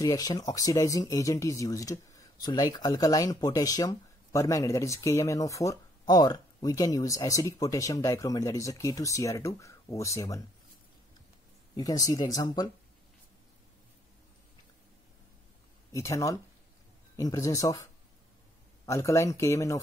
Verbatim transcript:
reaction oxidizing agent is used. So like alkaline potassium permanganate, that is K M N O four, or we can use acidic potassium dichromate, that is a K two C R two O seven. You can see the example. Ethanol in presence of alkaline K M N O